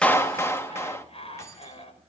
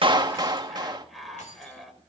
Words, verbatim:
(no speech)